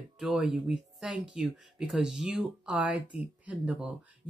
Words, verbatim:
adore you. We thank you because you are dependable.